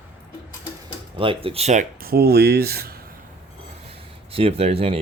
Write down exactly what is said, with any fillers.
I like to check pulleys, see if there's any